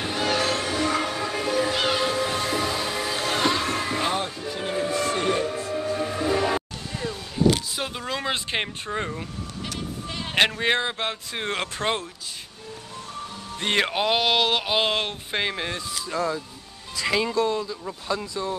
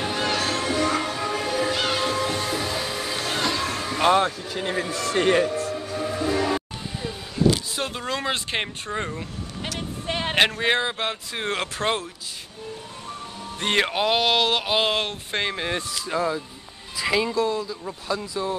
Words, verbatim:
Oh, she didn't even see it. So the rumors came true. And it's sad. And we are about to approach the all, all famous uh, Tangled Rapunzel